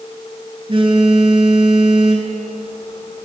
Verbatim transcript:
(no speech)